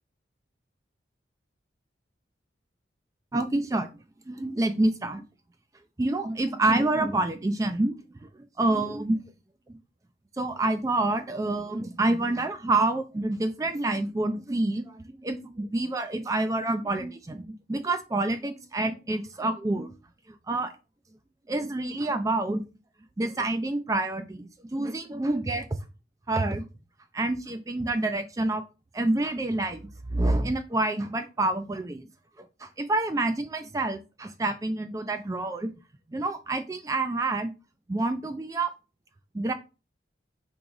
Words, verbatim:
Okay, sure. Let me start. You know, if I were a politician, um, so I thought, um, I wonder how the different life would feel if we were, if I were a politician. Because politics at its uh, core uh, is really about deciding priorities, choosing who gets heard, and shaping the direction of everyday lives in a quiet but powerful ways. If I imagine myself stepping into that role, you know, I think I had want to be a gra-